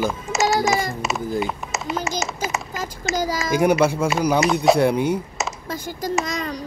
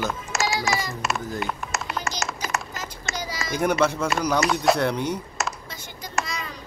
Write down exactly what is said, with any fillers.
এখানে বাসা বাসার নাম দিতে চাই আমি। বাসাটার নাম